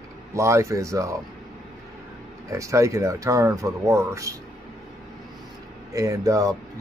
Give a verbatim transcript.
life is uh, has taken a turn for the worse. And uh,